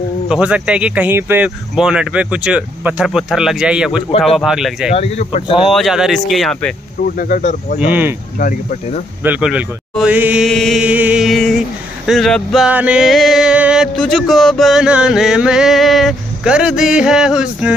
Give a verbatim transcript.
तो हो सकता है कि कहीं पे बोनट पे कुछ पत्थर पत्थर लग जाए या कुछ उठा हुआ भाग लग जाए। गाड़ी के जो पट्टे बहुत ज्यादा रिस्की है यहाँ पे, टूटने का डर बहुत ज्यादा गाड़ी के पट्टे ना। बिल्कुल बिल्कुल। रब्बा ने तुझको बनाने में कर दी है हुस्न